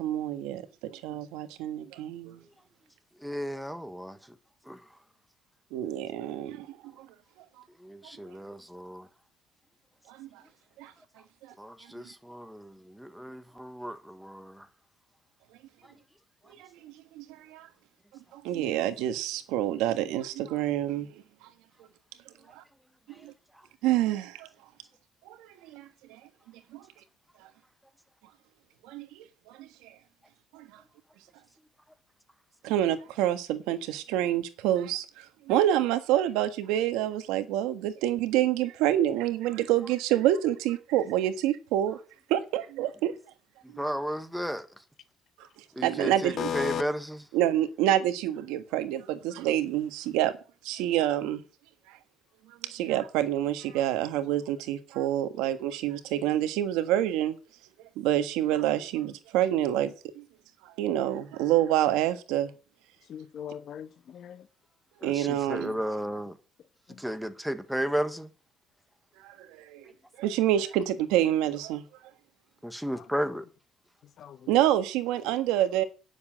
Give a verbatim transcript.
come on yet, but y'all watching the game? Yeah, I would watch it. Yeah. Get shit else on. Watch this one and get ready for work tomorrow. Yeah, I just scrolled out of Instagram. Coming across a bunch of strange posts. One of them, I thought about you, Big. I was like, well, good thing you didn't get pregnant when you went to go get your wisdom teeth pulled. Well, your teeth pulled. What was that? You not, can't not take that, pain medicine? No, not that you would get pregnant, but this lady, she got, she, um, she got pregnant when she got her wisdom teeth pulled, like when she was taken under. She was a virgin, but she realized she was pregnant, like, you know, a little while after. She was still a virgin, right? You she know. Can't, uh, she can't get take the pain medicine? What you mean she couldn't take the pain medicine? When she was pregnant. No, she went under the